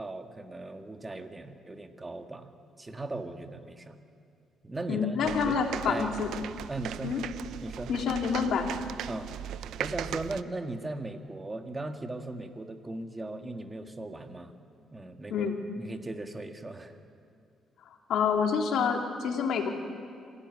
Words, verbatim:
呃，可能物价有点有点高吧，其他的我觉得没啥。那你呢？嗯，那他们的房子，哎，你说，嗯，你说，你说你问吧。嗯，我想说，那那你在美国，你刚刚提到说美国的公交，因为你没有说完嘛，嗯，美国，你可以嗯，接着说一说。呃，我是说，其实美国